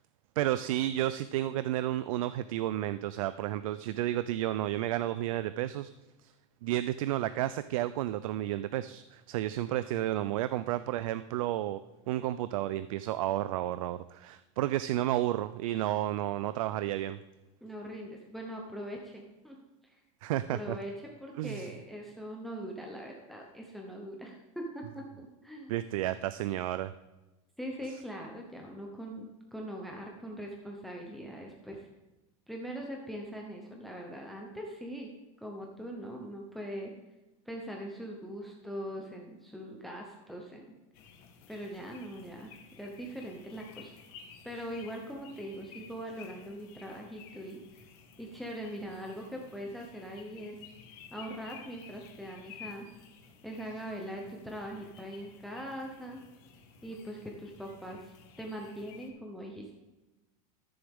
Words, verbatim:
Pero sí, yo sí tengo que tener un, un objetivo en mente. O sea, por ejemplo, si yo te digo a ti, yo no, yo me gano dos millones de pesos, diez destino a la casa, ¿qué hago con el otro millón de pesos? O sea, yo siempre destino, digo, no, me voy a comprar, por ejemplo, un computador y empiezo a ahorrar, ahorrar, ahorrar. Porque si no me aburro y no, no, no trabajaría bien. No rindes. Bueno, aproveche. Aproveche porque eso no dura, la verdad. Eso no dura. Viste, ya está, señora. Sí, sí, claro, ya uno con, con hogar, con responsabilidades, pues primero se piensa en eso, la verdad. Antes sí, como tú, ¿no? Uno puede pensar en sus gustos, en sus gastos, en... pero ya no, ya, ya es diferente la cosa. Pero igual como te digo, sigo valorando mi trabajito y, y chévere, mira, algo que puedes hacer ahí es ahorrar mientras te dan esa, esa gabela de tu trabajito ahí en casa y pues que tus papás te mantienen como dijiste.